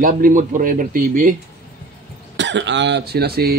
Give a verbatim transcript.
Lovely Mood Forever T V at sina si